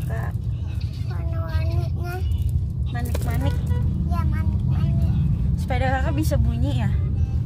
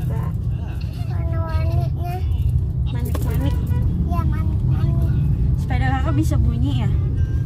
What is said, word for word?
juga. Warna-warninya. Manik-manik. Ya, manik-manik. Sepeda kakak bisa bunyi ya?